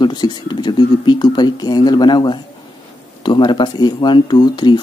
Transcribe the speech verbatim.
to six centimetre, क्योंकि P के ऊपर एक एंगल बना हुआ है तो हमारे पास ए वन टू थ्री